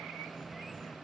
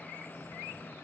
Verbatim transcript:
(no speech)